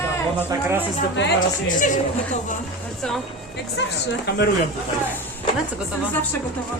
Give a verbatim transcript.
Ona tak raz jest gotowa, raz nie jest gotowa. A co? Jak zawsze. Kamerują tutaj. Na co gotowa? Zawsze gotowa.